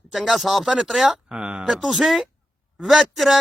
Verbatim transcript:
ਚੰਗਾ ਸਾਫ਼ ਤਾਂ ਨਿਤਰਿਆ ਤੇ ਤੁਸੀਂ ਵਿੱਚ